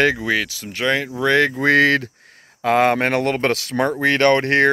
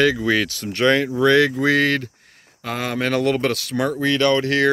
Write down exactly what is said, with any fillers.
Ragweed, some giant ragweed, um, and a little bit of smartweed out here.